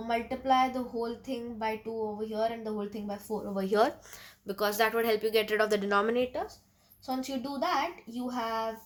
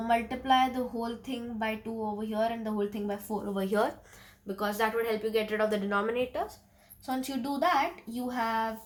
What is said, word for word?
multiply the whole thing by two over here and the whole thing by four over here, because that would help you get rid of the denominators. So once you do that, you have